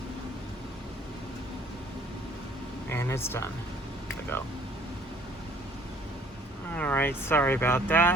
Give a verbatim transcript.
And it's done. Gotta go. Alright, sorry about that.